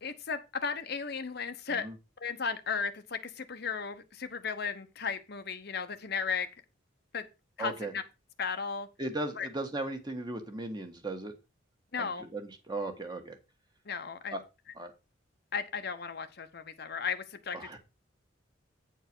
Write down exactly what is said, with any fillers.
It's a about an alien who lands to Mhm. lands on Earth. It's like a superhero, supervillain type movie, you know, the generic, the constant Okay. nemesis battle, It does where it doesn't have anything to do with the Minions, does it? I'm ju No. I'm just oh, okay, okay. No, I Uh, alright. I I don't wanna watch those movies ever. I was subjected to